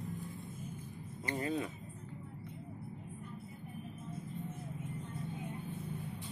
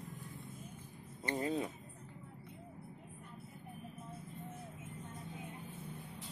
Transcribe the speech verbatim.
Ang yun na.